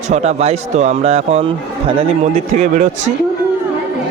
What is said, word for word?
ছটা বাইশ, তো আমরা এখন ফাইনালি মন্দির থেকে বেরোচ্ছি।